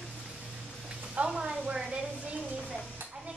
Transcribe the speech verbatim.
Oh my word, it is Z music. I think